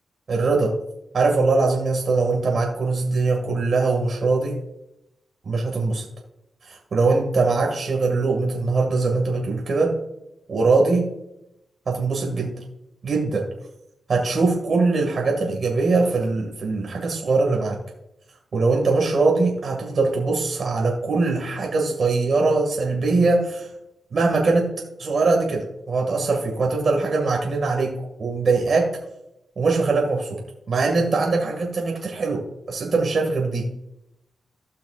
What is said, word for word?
الرضا. عارف والله العظيم يا اسطى، لو انت معاك كنوز الدنيا كلها ومش راضي مش هتنبسط. ولو انت معكش غير لقمة النهاردة زي ما انت بتقول كده وراضي، هتنبسط جدا جدا. هتشوف كل الحاجات الإيجابية في ال- في الحاجة الصغيرة اللي معاك. ولو انت مش راضي هتفضل تبص على كل حاجة صغيرة سلبية مهما كانت صغيرة قد كده، وهتأثر فيك، وهتفضل الحاجة المعكنين عليك ومضايقاك ومش مخليك مبسوط، مع ان انت عندك حاجات تانية كتير حلوة بس انت مش شايف غير دي.